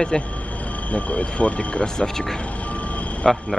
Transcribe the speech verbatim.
Такой вот фортик, красавчик. А, нравится.